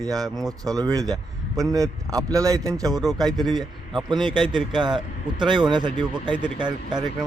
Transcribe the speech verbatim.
या महोत्सवाला वेळ द्या, पण आपल्यालाही त्यांच्याबरोबर काहीतरी आपणही काहीतरी का उतराई होण्यासाठी काहीतरी कार्य कार्यक्रम